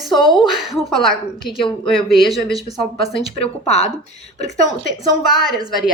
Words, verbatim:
Sou, vou falar o que, que eu, eu vejo, eu vejo o pessoal bastante preocupado, porque tão, tem, são várias variáveis.